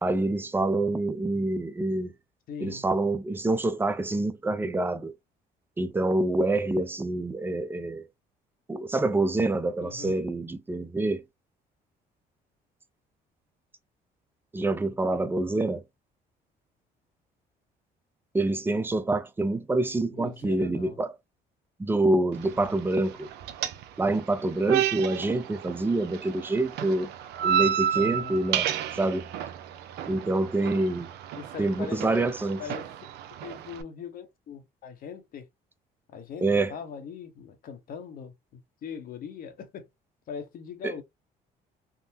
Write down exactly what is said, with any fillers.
Aí eles falam e, e eles falam, eles têm um sotaque assim muito carregado. Então o R assim, é, é, sabe a Bozena daquela uhum. série de T V? Já ouviu falar da Bozena? Eles têm um sotaque que é muito parecido com aquele ali do, do, do Pato Branco. Lá em Pato Branco a gente fazia daquele jeito, o leite quente, né, sabe? Então tem, tem muitas variações. Do Rio Grande do Sul. A gente, a gente é. tava ali cantando, guria, parece de gaúcho.